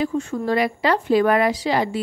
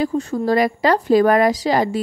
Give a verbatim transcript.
খুব সুন্দর একটা ফ্লেভার আসে আর